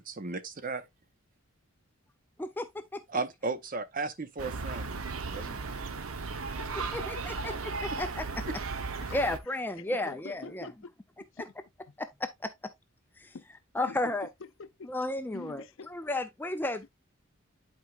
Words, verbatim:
Something next to that. I'm, oh, sorry. Asking for a friend. Yeah, friend. Yeah, yeah, yeah. All right. Well, anyway, we've had we've had